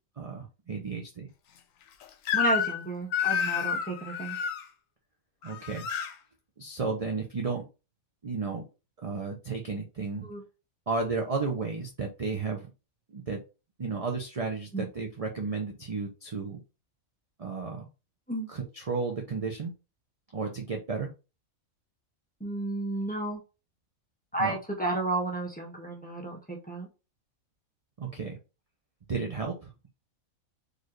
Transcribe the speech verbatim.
uh, A D H D? When I was younger, I now don't take anything. Okay. So then if you don't, you know, uh, take anything, Mhm. are there other ways that they have that, you know, other strategies that they've recommended to you to uh, Mhm. control the condition or to get better? Mm, no. I No. took Adderall when I was younger, and now I don't take that. Okay. Did it help?